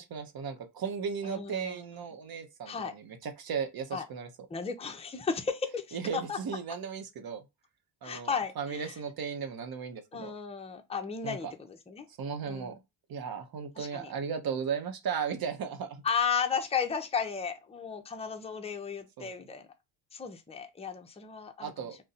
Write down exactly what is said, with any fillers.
しくなりそう。なんかコンビニの店員のお姉さんはい。にめちゃくちゃ優しはくなりそい。なぜコンビニの店員でう。いすや、別か？に何でもいいんすけど、あの、はい。ファミレスの店員でも何でもいいんですけうど、ーん。あ、みんなにってなんか、ことですね。その辺うん。も、いや、ほんとに確かに。ありがとうございましたみたいな。ああ、確かに確かに。もう必ずお礼を言っそう。てみたいな。そうですね。いや、でもそれはああと、るかもしれ